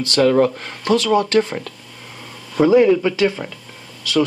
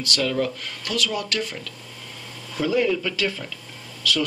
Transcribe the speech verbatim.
et cetera. Those are all different. Related, but different. So